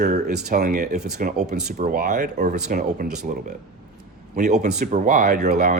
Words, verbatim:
is telling it if it's going to open super wide or if it's going to open just a little bit. When you open super wide, you're allowing